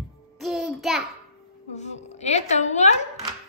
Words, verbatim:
Это он?